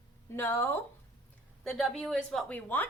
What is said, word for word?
No, the W is what we want